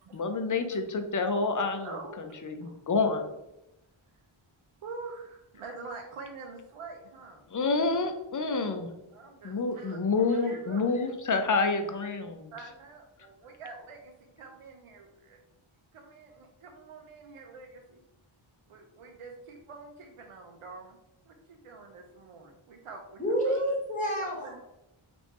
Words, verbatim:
Mother Nature took that whole island country. Gone. Nothing like cleaning the slate, huh? Mm-mm. Move, move, move to higher ground. I know. We got Legacy come in here. Come in, come on in here, Legacy. We, we just keep on keeping on, darling. What you doing this morning? We talk. We talk.